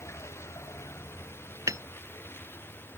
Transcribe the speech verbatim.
(no speech)